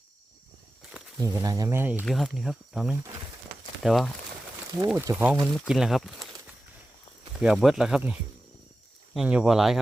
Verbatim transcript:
นี่ก็น่าจะแม่อีกเยอะครับนี่ครับตอนนี้แต่ว่าโอ้เจ้าของมันไม่กินแล้วครับเกือบเบิดแล้วครับนี่ยังอยู่บ่หลายครับ